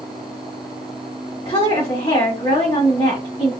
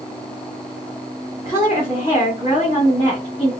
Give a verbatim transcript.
Color of the hair growing on the neck in